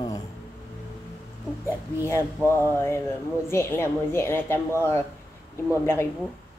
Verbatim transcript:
Tapi hampa muzik lah, muzik lah tambah lima belas ribu.